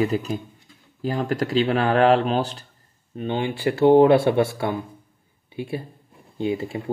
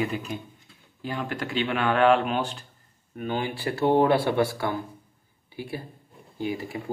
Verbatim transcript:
ये देखें यहाँ पे तकरीबन आ रहा है ऑलमोस्ट नौ इंच से थोड़ा सा बस कम, ठीक है। ये देखें